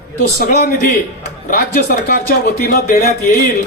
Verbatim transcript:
तो सगळा निधी राज्य सरकारच्या वतीनं देण्यात येईल